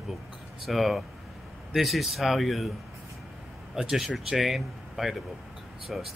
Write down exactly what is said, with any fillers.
book. So this is how you adjust your chain by the book. So